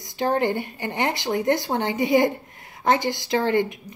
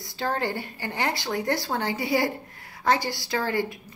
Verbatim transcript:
started, and actually this one I did, I just started